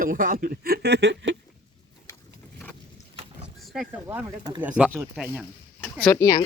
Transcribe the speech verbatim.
ตรงว่าใส่สวรรค์ได้สุดแค่ยังสุดยัง